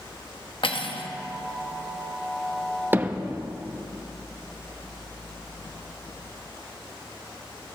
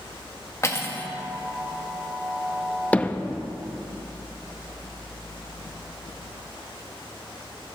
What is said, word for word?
(no speech)